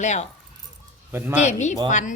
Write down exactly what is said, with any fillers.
แล้วเจมี่ฝัน